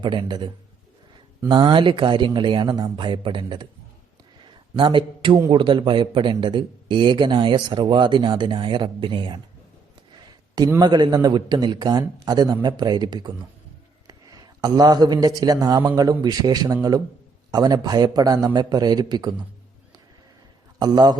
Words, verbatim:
ഭയപ്പെടേണ്ടത്? നാല് കാര്യങ്ങളെയാണ് നാം ഭയപ്പെടേണ്ടത്. നാം ഏറ്റവും കൂടുതൽ ഭയപ്പെടേണ്ടത് ഏകനായ സർവാധിനാഥനായ റബ്ബിനെയാണ്. തിന്മകളിൽ നിന്ന് വിട്ടു നിൽക്കാൻ അത് നമ്മെ പ്രേരിപ്പിക്കുന്നു. അള്ളാഹുവിൻ്റെ ചില നാമങ്ങളും വിശേഷണങ്ങളും അവനെ ഭയപ്പെടാൻ നമ്മെ പ്രേരിപ്പിക്കുന്നു. അള്ളാഹു